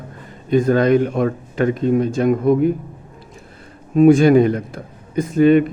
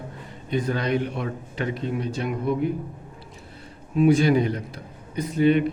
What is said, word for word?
Israel और Turkey में जंग होगी? मुझे नहीं लगता, इसलिए कि